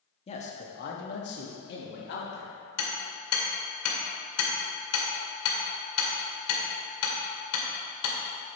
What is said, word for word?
Yes, but I do not see any way out there.